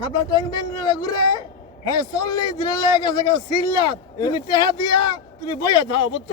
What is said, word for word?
আপনার ট্যাং ট্যাং করে ঘুরে হ্যাঁ চল্লিশ দিনে লেগে গেছে সিল্লাত তুমি টেহা দিয়া তুমি বইয়া থাও বুঝছো।